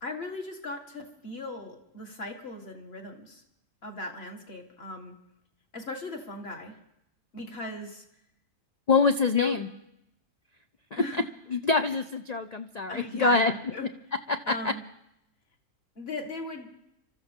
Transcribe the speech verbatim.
I really just got to feel the cycles and rhythms of that landscape, um, especially the fungi, because What was his you know, name? That was just a joke. I'm uh, sorry. Go yeah, ahead. um, they, they would